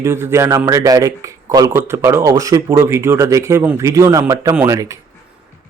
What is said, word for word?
ভিডিওতে দেওয়া নাম্বারে ডাইরেক্ট কল করতে পারো, অবশ্যই পুরো ভিডিওটা দেখে এবং ভিডিও নাম্বারটা মনে রেখে।